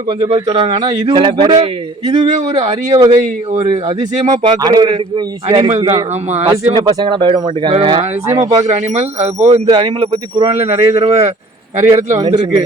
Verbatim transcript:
கொஞ்சம் பேர் சொல்றாங்க. ஆனா இது கூட இதுவே ஒரு அரிய வகை ஒரு அதிசயமா பாக்குற ஒரு அனிமல் தான். ஆமா, அதிசயமா பசங்க எல்லாம் பயப்பட மாட்டாங்க. அதிசயமா பாக்குற அனிமல். அது போக இந்த அனிமலை பத்தி குர்ஆன்ல நிறைய தடவை நிறைய இடத்துல வந்திருக்கு.